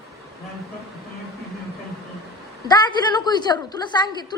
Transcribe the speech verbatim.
दाजीला नको विचारू, तुला सांगितलं.